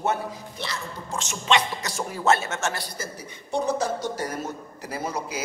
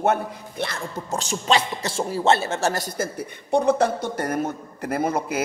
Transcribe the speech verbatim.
iguales, claro, pues por supuesto que son iguales, ¿verdad, mi asistente? Por lo tanto, tenemos, tenemos lo que